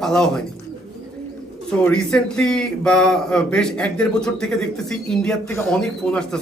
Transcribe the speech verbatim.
পালাও হয়নি। So recently বা বেশ এক দেড় বছর থেকে দেখতেছি ইন্ডিয়ার থেকে অনেক ফোন আসতেছে